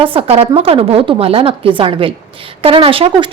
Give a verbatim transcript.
सकारात्मक अनुभव तुम्हाला नक्की जाणवेल, कारण अशा गोष्टी